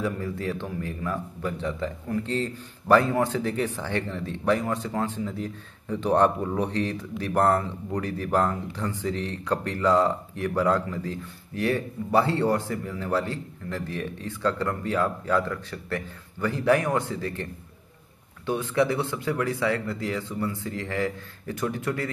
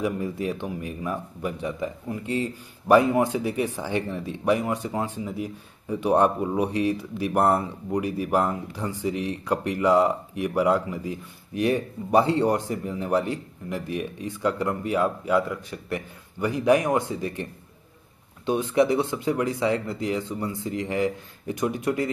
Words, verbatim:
जब मिलती है तो मेघना बन जाता है। उनकी बाईं ओर से देखिए सहायक नदी, बाईं ओर से कौन सी नदी है तो आपको लोहित, दिबांग, बूढ़ी दिबांग, धनसिरी, कपिला, ये बराक नदी, ये बाईं ओर से मिलने वाली नदी है। इसका क्रम भी आप याद रख सकते हैं। वहीं दाईं ओर से देखें तो इसका देखो सबसे बड़ी सहायक नदी है सुबनसिरी है, ये छोटी छोटी